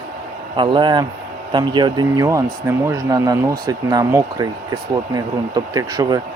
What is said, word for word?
Але там є один нюанс, не можна наносити на мокрий кислотний ґрунт. Тобто, якщо ви